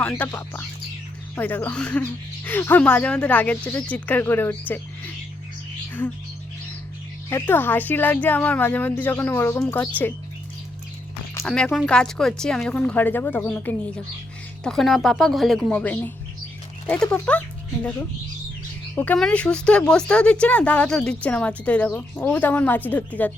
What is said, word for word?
শান্ত পাপা ওই দেখো আর মাঝে মধ্যে রাগের চোটে চিৎকার করে উঠছে। এত হাসি লাগছে আমার মাঝে মধ্যে যখন ওরকম করছে। আমি এখন কাজ করছি, আমি যখন ঘরে যাব তখন ওকে নিয়ে যাব, তখন আমার পাপা ঘরে ঘুমাবে না, তাই তো পাপা? দেখো ওকে মানে সুস্থ হয়ে বসতেও দিচ্ছে না, দাঁড়াতেও দিচ্ছে না মাছিতে। দেখো ও তেমন মাছি ধরতে যাচ্ছে।